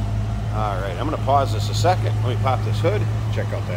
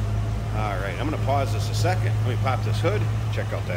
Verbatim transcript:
All right, I'm gonna pause this a second. Let me pop this hood, check out that